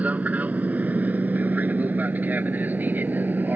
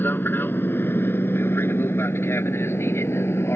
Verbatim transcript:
Done for now. Feel free to move back to cabin as needed.